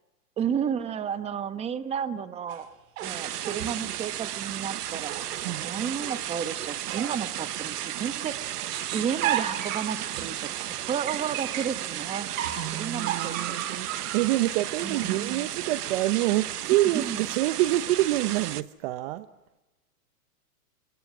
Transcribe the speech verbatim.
うーん、あの、メインランドの、もう車の生活になったら、重いもの買えるし、大きいもの買っても自分して家まで運ばなくていいと心が楽ですね。そんなの生あ活に。あ、え、でも例えば牛乳とかってあの大きいのって消費できるもんなんですか？